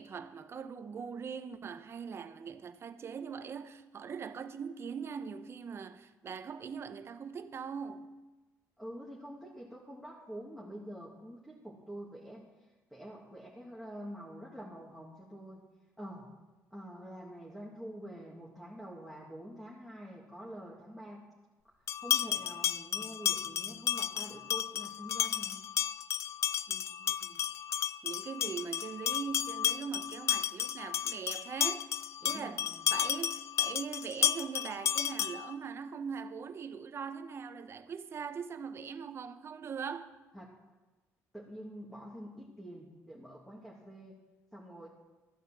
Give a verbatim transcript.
thuật mà có gu gu riêng mà hay làm mà nghệ thuật pha chế như vậy á, họ rất là có chính kiến nha, nhiều khi mà bà góp ý như vậy người ta không thích đâu. Ừ thì không thích thì tôi không rót vốn, mà bây giờ cũng thuyết phục tôi vẽ vẽ vẽ cái màu rất là màu hồng cho tôi. ờ ờ, làm này doanh thu về một tháng đầu và bốn tháng hai có lời tháng ba. Không thể nào mà mình nghe được, mình nghe không lọt tai, để tôi cũng là kinh doanh mà. Ừ. Những cái gì mà trên giấy trên giấy lúc mà kế hoạch thì lúc nào cũng đẹp hết, ý Đúng là rồi. phải phải vẽ thêm cho bà, cái nào lỡ mà nó không hòa vốn thì rủi ro thế nào là giải quyết sao, chứ sao mà vẽ màu hồng không được. Thật, tự nhiên bỏ thêm ít tiền để mở quán cà phê, xong rồi